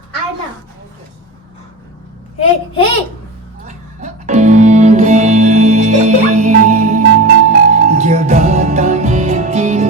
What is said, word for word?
Anna. Hey, hey.